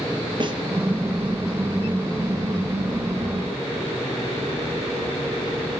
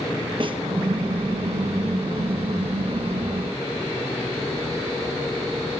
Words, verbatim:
(no speech)